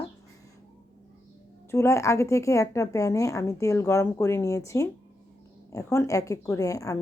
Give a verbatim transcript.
চুলায় আগে থেকে একটা প্যানে আমি তেল গরম করে নিয়েছি। এখন এক এক করে আমি